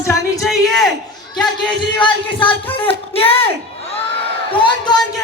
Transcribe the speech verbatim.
जानी चाहिए। क्या केजरीवाल के साथ खड़े होंगे? कौन कौन के